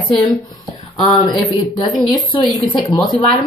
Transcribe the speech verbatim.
him. Um, if it doesn't get to it, you can take a multivitamin.